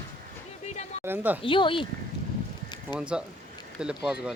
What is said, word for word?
यो हुन्छ त्यसले पज गर्छ।